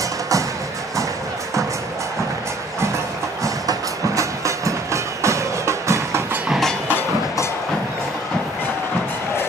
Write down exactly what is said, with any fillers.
(no speech)